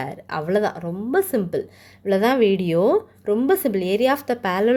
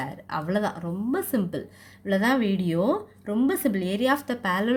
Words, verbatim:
அவ்வளோதான், ரொம்ப சிம்பிள். இவ்வளோதான் வீடியோ, ரொம்ப simple. Area of the parallel